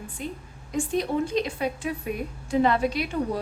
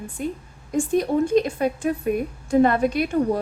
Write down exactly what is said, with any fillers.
is the only effective way to navigate a world